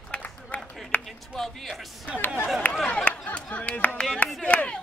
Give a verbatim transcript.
That's the record in twelve years.